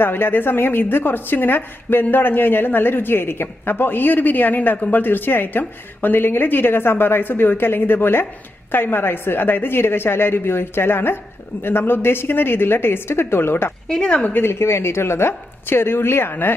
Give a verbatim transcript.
ആവില്ല. അതേസമയം ഇത് കുറച്ചിങ്ങനെ വെന്തുടഞ്ഞു കഴിഞ്ഞാൽ നല്ല രുചിയായിരിക്കും. അപ്പോൾ ഈ ഒരു ബിരിയാണി ഉണ്ടാക്കുമ്പോൾ തീർച്ചയായിട്ടും ഒന്നില്ലെങ്കിൽ ജീരക സാമ്പാർ റൈസ് ഉപയോഗിക്കുക, അല്ലെങ്കിൽ ഇതുപോലെ കൈമ റൈസ്, അതായത് ജീരകശാല അരി ഉപയോഗിച്ചാലാണ് നമ്മൾ ഉദ്ദേശിക്കുന്ന രീതിയിലുള്ള ടേസ്റ്റ് കിട്ടുള്ളൂ കേട്ടോ. ഇനി നമുക്ക് ഇതിലേക്ക് വേണ്ടിയിട്ടുള്ളത് ചെറിയുള്ളിയാണ്.